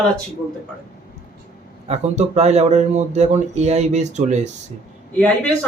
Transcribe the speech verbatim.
চালাচ্ছি বলতে পারেন। এখন তো প্রায় ল্যাবরেটরির মধ্যে এখন এআই বেস চলে এসছে। AI base